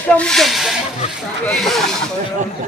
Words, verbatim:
Jump, jump, jump.